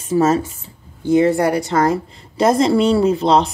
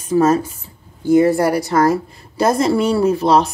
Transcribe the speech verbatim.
months, years at a time, doesn't mean we've lost